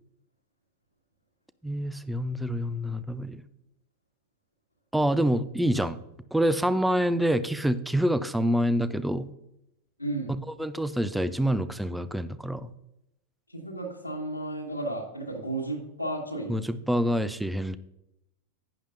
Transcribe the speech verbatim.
ティーエスよんぜろよんななダブリュー。ああ、でもいいじゃん。これさんまん円で寄付、寄付額さんまん円だけど、このオーブントースター自体いちまんろくせんごひゃくえんだから、寄付額さんまん円だから、あれか、ごじゅっパーセントちょい。ごじゅっパーセント返し、返礼。